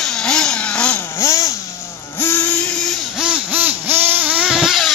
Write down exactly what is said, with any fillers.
(no speech)